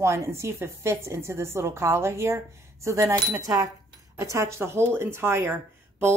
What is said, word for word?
one and see if it fits into this little collar here. So then I can attack, attach the whole entire bowl